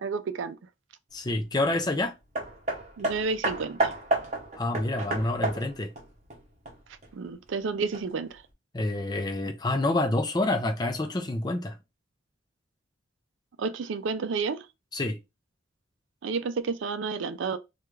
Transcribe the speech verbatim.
Algo picante. Sí, ¿qué hora es allá? nueve y cincuenta. Ah, mira, va una hora enfrente. Ustedes son diez y cincuenta. Eh, ah, no, va dos horas. Acá es ocho cincuenta. ¿ocho y cincuenta es allá? Sí. Ah, yo pensé que estaban adelantados.